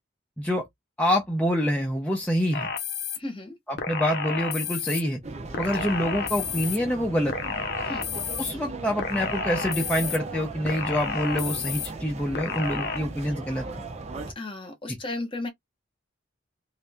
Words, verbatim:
जो आप बोल रहे हो वो सही है। हुँ, हुँ। आपने बात बोली वो बिल्कुल सही है। मगर जो लोगों का ओपिनियन है वो गलत है। तो उस वक़्त आप अपने आप को कैसे डिफाइन करते हो कि नहीं जो आप बोल रहे हो वो सही च चीज़ बोल रहे हो, उन लोगों की ओपिनियंस गलत है? अ, उस जी। टाइम पे मैं